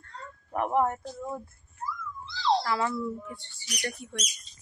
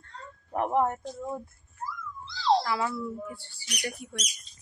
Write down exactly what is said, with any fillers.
বাবা এত রোদ। আমার কিছু ছিটা কি হয়েছে।